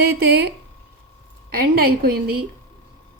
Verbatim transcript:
అయితే ఎండ్ అయిపోయింది.